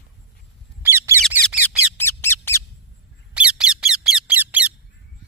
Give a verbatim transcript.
(no speech)